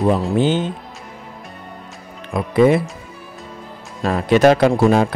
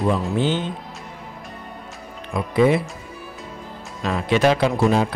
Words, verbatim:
tuang mie. Oke, nah kita akan gunakan